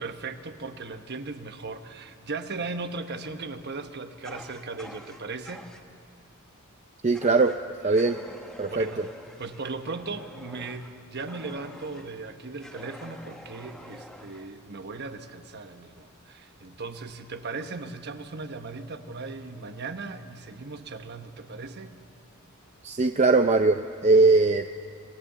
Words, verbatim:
Perfecto, porque lo entiendes mejor. Ya será en otra ocasión que me puedas platicar acerca de ello, ¿te parece? Sí, claro, está bien, perfecto. Bueno, pues por lo pronto me, ya me levanto de aquí del teléfono porque este, me voy a ir a descansar, amigo. Entonces, si te parece, nos echamos una llamadita por ahí mañana y seguimos charlando, ¿te parece? Sí, claro, Mario. Eh,